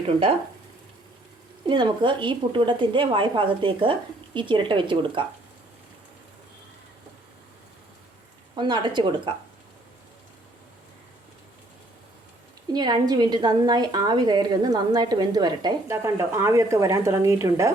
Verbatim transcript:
ിട്ടുണ്ട് ഇനി നമുക്ക് ഈ പുട്ടുകുടത്തിൻ്റെ വായ്ഭാഗത്തേക്ക് ഈ ചിരട്ട വെച്ച് കൊടുക്കാം. ഒന്ന് അടച്ചു കൊടുക്കാം. ഇനി ഒരു അഞ്ച് മിനിറ്റ് നന്നായി ആവി കയറി ഒന്ന് നന്നായിട്ട് വെന്ത് വരട്ടെ. ഇതാ കണ്ടോ, ആവിയൊക്കെ വരാൻ തുടങ്ങിയിട്ടുണ്ട്.